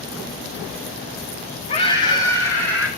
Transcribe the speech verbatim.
(no speech)